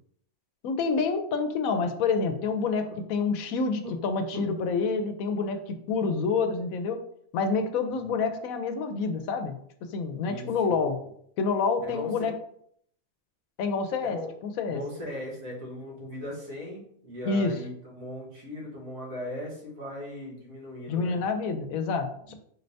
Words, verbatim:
Não tem bem um tanque, não, mas, por exemplo, tem um boneco que tem um shield que toma tiro pra ele, tem um boneco que cura os outros, entendeu? Mas meio que todos os bonecos têm a mesma vida, sabe? Tipo assim, não é tipo Sim, no sim. LoL. Porque no LoL É tem igual um boneco. você. É igual o É C S, igual, tipo um igual o C S. C S, né? Todo mundo com vida cem e Isso, aí tomou um tiro, tomou um H S e vai diminuindo, diminuindo né? a vida, exato.